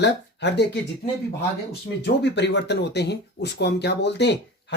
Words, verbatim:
मतलब हृदय के जितने भी भाग हैं उसमें जो भी परिवर्तन होते हैं उसको हम क्या बोलते हैं?